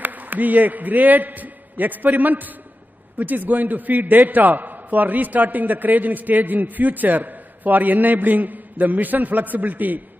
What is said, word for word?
be a great experiment which is going to feed data for restarting the cryogenic stage in future for enabling the mission flexibility